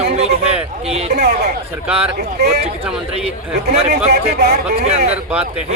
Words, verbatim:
उम्मीद है कि सरकार और चिकित्सा मंत्री हमारे पक्ष पक्ष के अंदर बात कहें।